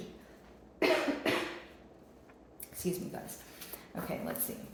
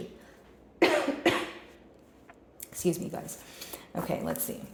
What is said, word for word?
Excuse me, guys. Okay, let's see.